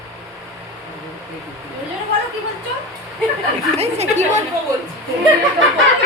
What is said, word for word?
কি বলছো? কি বলবো বলছি